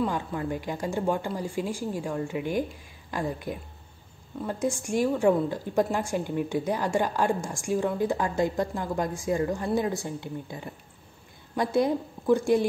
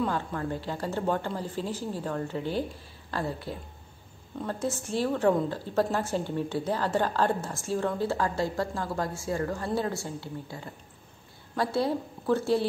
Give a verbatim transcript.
Mark ಮಾಡಬೇಕು, ಯಾಕಂದರೆ ಬಾಟಮಲ್ಲಿ finishing ಇದೆ ಆಲ್ರೆಡಿ ಅದಕ್ಕೆ. ಮತ್ತು ಸ್ಲೀವ್ ರೌಂಡ್ ಇಪ್ಪತ್ನಾಲ್ಕು ಸೆಂಟಿಮೀಟರ್ ಇದೆ, ಅದರ ಅರ್ಧ ಸ್ಲೀವ್ ರೌಂಡ್ ಇದೆ ಅರ್ಧ ಇಪ್ಪತ್ನಾಲ್ಕು ಭಾಗಿಸಿ ಎರಡು ಹನ್ನೆರಡು ಸೆಂಟಿಮೀಟರ್. ಮತ್ತು ಕುರ್ತಿಯಲ್ಲಿ